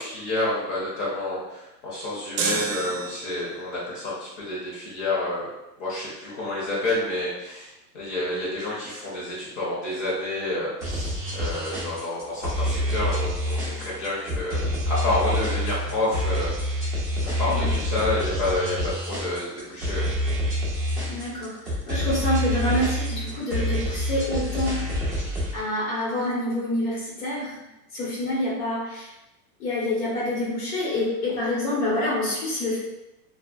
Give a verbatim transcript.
Filières, bah, notamment en sciences humaines, euh, où on appelle ça un petit peu des, des filières, euh, bon, je ne sais plus comment on les appelle, mais il y, a, il y a des gens qui font des études pendant des années euh, euh, dans, dans, dans certains secteurs, donc on sait très bien que, à part redevenir prof, euh, par-dessus ça, il n'y a, a pas trop de débouchés. D'accord. Je trouve ça un peu dramatique du coup de, de pousser autant à, à avoir un niveau universitaire, si au final il n'y a pas... Il n'y a, a, a pas de débouché. Et, et par exemple, bah voilà, en Suisse, le,